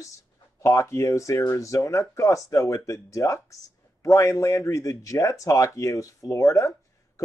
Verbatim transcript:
Hockey House Arizona, Costa with the Ducks. Brian Landry, the Jets. Hockey House Florida.